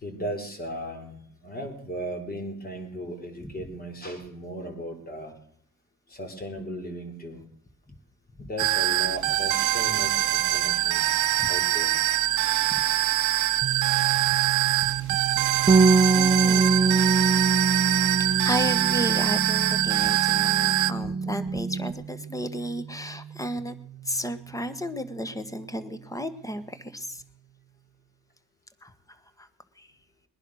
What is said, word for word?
It does. Um, I have uh, been trying to educate myself more about uh, sustainable living too. There's a lot, there's so much information out there. I agree. I've been looking into more um, plant-based recipes lately, and it's surprisingly delicious and can be quite diverse.